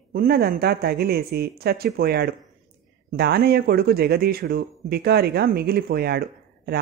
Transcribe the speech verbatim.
ఉన్నదంతా తగిలేసి చచ్చిపోయాడు. దానయ్య కొడుకు జగదీశుడు బికారిగా మిగిలిపోయాడు.